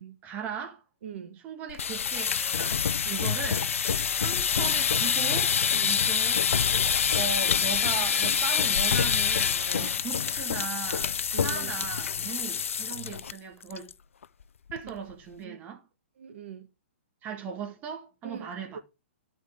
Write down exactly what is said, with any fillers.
음, 갈아 음. 충분히 볶고 이거를 상처에 두고 이제 어, 너가 뭐 따로 원하는 부츠나 파나 무 이런 게 있으면 그걸 썰어서 준비해놔. 음. 잘 적었어? 한번 음. 말해봐.